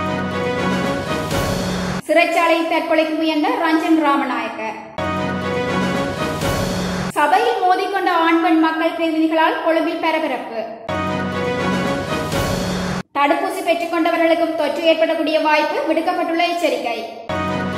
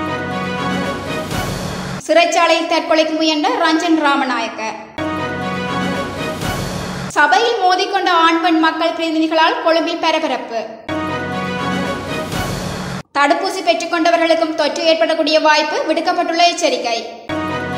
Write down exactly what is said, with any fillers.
சிறைச்சாலையில் தற்கொலைக்கு முயன்ற ரஞ்சன் ராமநாயக்க. சபையில் மோதிக்கொண்ட ஆண் பெண் மக்கள் பிரதிநிதிகளால் கொழும்பில் பரபரப்பு. தடுப்பூசி பெற்றுக் கொண்டவர்களுக்கும் தொற்று ஏற்படக்கூடிய வாய்ப்பு விடுக்கப்பட்டுள்ள எச்சரிக்கை.